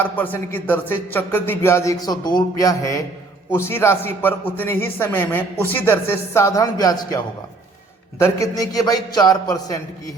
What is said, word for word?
चार परसेंट की दर से चक्रवृद्धि ब्याज एक सौ दो रुपया है, उसी राशि पर उतने ही समय में उसी दर से साधारण ब्याज क्या होगा? दर कितने की है भाई? चार परसेंट की है।